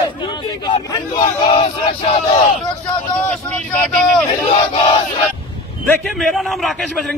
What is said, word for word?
देखिए, मेरा नाम राकेश बजरंगी।